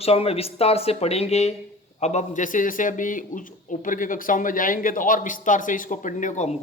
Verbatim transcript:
कक्षाओं में विस्तार से पढ़ेंगे। अब अब जैसे जैसे अभी उस ऊपर की कक्षाओं में जाएंगे तो और विस्तार से इसको पढ़ने को हमको